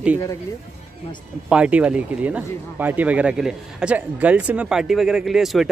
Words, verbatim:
Party वाली के लिए ना, पार्टी वगैरह के लिए। अच्छा, गर्ल्स में पार्टी वगैरह के लिए स्वेटर